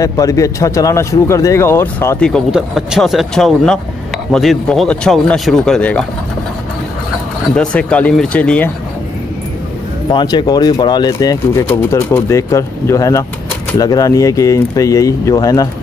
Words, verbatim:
पर भी अच्छा चलाना शुरू कर देगा और साथ ही कबूतर अच्छा से अच्छा उड़ना, मज़ीद बहुत अच्छा उड़ना शुरू कर देगा। दस एक काली मिर्चें लिए, पाँच एक और भी बढ़ा लेते हैं क्योंकि कबूतर को देखकर जो है ना लग रहा नहीं है कि इन पे यही जो है ना